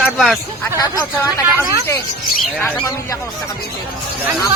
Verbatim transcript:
At mas. At shoutout sa mga taga Cavite. Sa pamilya ko sa Cavite.